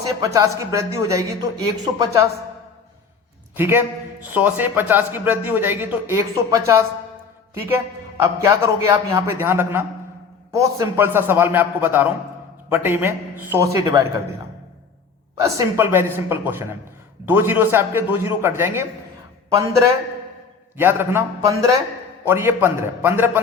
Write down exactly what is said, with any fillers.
से पचास की वृद्धि हो जाएगी तो एक सौ पचास, ठीक है। सौ से पचास की वृद्धि हो जाएगी तो एक सौ पचास, ठीक है। अब क्या करोगे आप यहां पे ध्यान रखना, बहुत सिंपल सा सवाल मैं आपको बता रहा हूं, बटे में सौ से डिवाइड कर देना, बस सिंपल, वेरी सिंपल क्वेश्चन है। दो जीरो से आपके दो जीरो कट जाएंगे, पंद्रह याद रखना, पंद्रह और ये पंद्रह, पंद्रह